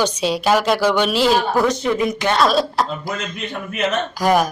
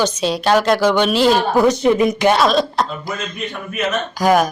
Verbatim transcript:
করছে, কালকা করবো নীল, পরশু দিন কাল। হ্যাঁ।